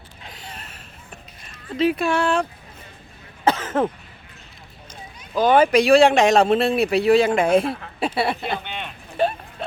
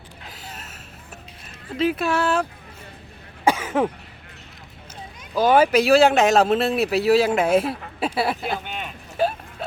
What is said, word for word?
สวัสดีครับโอ้ยไปอยู่ยังไงล่ะมื้อนึงนี่ไปอยู่ยังไงเที่ยวแม่